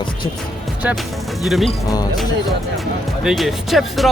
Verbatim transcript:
스텝 스텝 이름이? 어 스텝. 네, 이게 스텝스라고